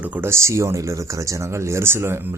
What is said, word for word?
கூட சீயோனில் இருக்கிற ஜனங்கள் எருசலேம்